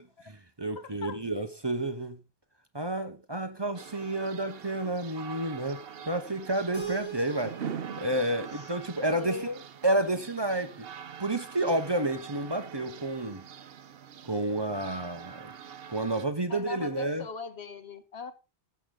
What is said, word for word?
Eu queria ser a, a calcinha daquela menina pra ficar bem perto. E aí vai. É, então, tipo, era desse, era desse naipe. Por isso que, obviamente, não bateu com, com, a, com a nova vida a dele, nova né? pessoa dele. Ah.